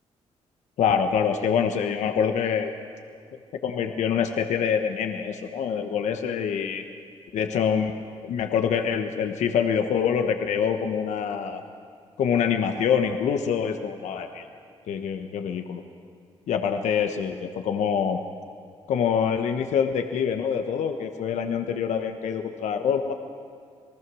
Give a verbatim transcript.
Claro, claro, es que bueno, sí, yo me acuerdo que se convirtió en una especie de, de meme eso, ¿no? El gol ese y de hecho me acuerdo que el, el FIFA, el videojuego, lo recreó como una, como una animación incluso, es como, madre mía, qué, qué, qué ridículo. Y aparte, sí, que fue como, como el inicio del declive, ¿no? De todo, que fue el año anterior habían caído contra la Roma